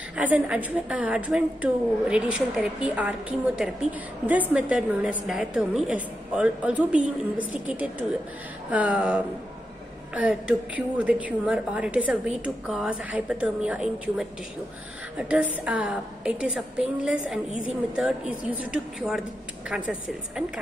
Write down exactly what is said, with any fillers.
As an adjuvant, uh, adjuvant to radiation therapy or chemotherapy, this method known as diathermy is also being investigated to uh, Uh, to cure the tumor, or it is a way to cause hypothermia in tumor tissue. It is uh, it is a painless and easy method is used to cure the cancer cells and